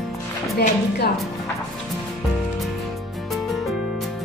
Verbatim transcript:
वेदिका।